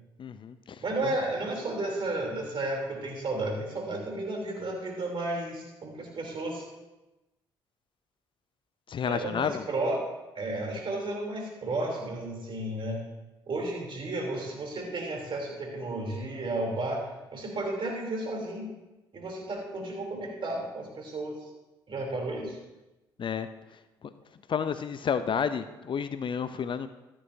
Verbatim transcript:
Uhum. Mas não é, não é só dessa, dessa época que eu tenho saudade. Tenho saudade também da vida, da vida mais. Como que as pessoas Se eram mais relacionavam? pró. É, acho que elas eram mais próximas, assim, né? Hoje em dia, você, se você tem acesso à tecnologia, ao bar, você pode até viver sozinho e você tá, continua conectado com as pessoas. Já reparou isso? Né? Falando assim de saudade, hoje de manhã eu fui lá no